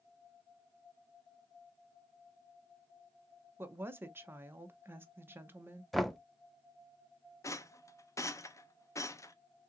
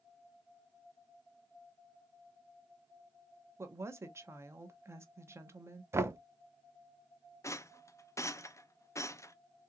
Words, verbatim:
"What was it, child?" asked the gentleman.